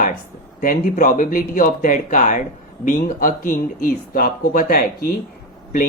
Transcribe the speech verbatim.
cards, then the probability of that card being a king is, तो आपको पता है कि